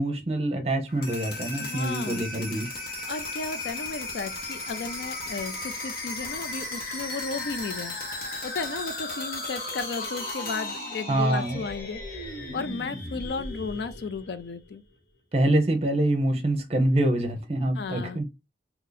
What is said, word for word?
Emotional attachment हो जाता है ना इस मूवी को हाँ। लेकर भी। और क्या होता है ना मेरे साथ कि अगर मैं अ, कुछ-कुछ चीज़ें ना अभी उसमें वो रो भी नहीं रहा, होता है ना वो तो सीन सेट कर रहे होते हो उसके बाद एक दो आँसू हाँ, आएँगे और मैं फुल ऑन रोना शुरू कर देती हूँ। पहले से ही पहले इमोशंस कन्वे हो जाते हैं आप हाँ, तक।